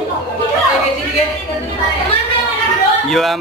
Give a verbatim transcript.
यो